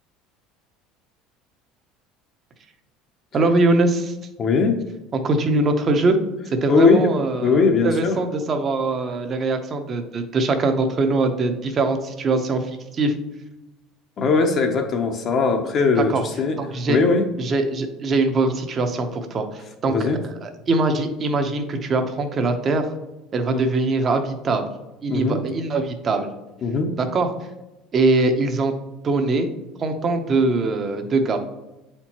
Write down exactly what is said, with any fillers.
Alors Younes, Oui, on continue notre jeu. C'était oui, oui, vraiment oui, euh, oui, bien intéressant sûr. de savoir euh, les réactions de, de- de chacun d'entre nous à de différentes situations fictives. Oui, oui, c'est exactement ça. Après, euh, tu D'accord. sais, Donc oui, j'ai oui, j'ai j'ai j'ai une bonne situation pour toi. Donc vas-y. euh, imagine imagine que tu apprends que la Terre, elle va devenir habitable, iniba- Mhm, inhabitable. mhm, D'accord? Et ils ont donné trente ans de, euh, de gap.